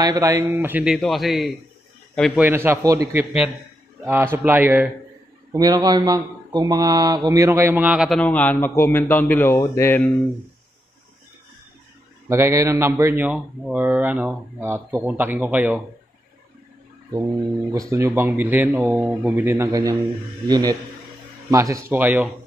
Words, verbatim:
Marami pa tayong machine dito kasi kami po ay nasa food equipment uh, supplier. Kung meron kami mga, kung mga kung meron kayong mga katanungan, mag-comment down below, then lagay kayo ng number nyo or ano, at kukontakin ko kayo kung gusto nyo bang bilhin o bumili ng ganyang unit. Message ko kayo.